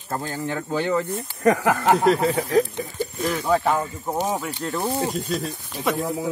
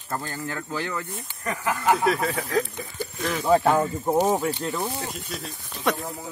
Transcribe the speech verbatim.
Kamu yang nyeret boyo aja. Oh, tahu juga oh begitu.